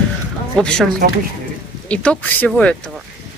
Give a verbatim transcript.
В общем, итог всего этого.